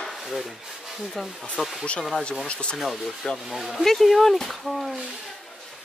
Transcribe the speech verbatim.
Da. A sad pokušam da nađem ono što sam ja ovdje htjela, ne mogu da nađem. Vidi oni koji.